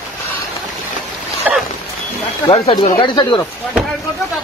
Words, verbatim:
गाड़ी साइड करो, गाड़ी साइड करो।